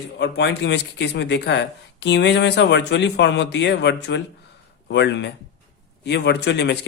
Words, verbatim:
और point image के case में देखा है कि इमेज हमेशा वर्चुअली फॉर्म होती है वर्चुअल वर्ल्ड में, ये वर्चुअल इमेज